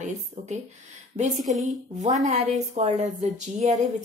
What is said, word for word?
arrays. Okay, basically one array is called as the G array, which